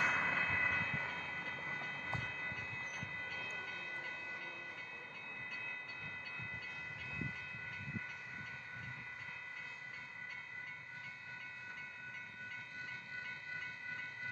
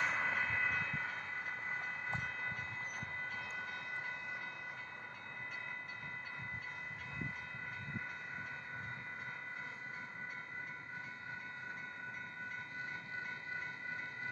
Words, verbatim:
(no speech)